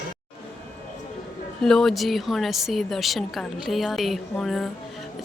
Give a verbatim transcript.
ਲੋ ਜੀ ਹੁਣ ਅਸੀਂ ਦਰਸ਼ਨ ਕਰ ਲਏ ਆ ਤੇ ਹੁਣ